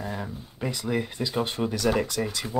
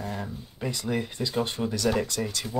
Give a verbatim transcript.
Um, basically, this goes through the Z X eighty-one.